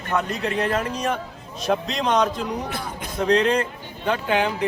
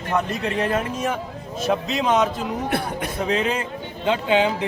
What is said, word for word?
ਖਾਲੀ ਕਰੀਆਂ ਜਾਣਗੀਆਂ। ਛੱਬੀ ਮਾਰਚ ਨੂੰ ਸਵੇਰੇ ਦਾ ਟਾਈਮ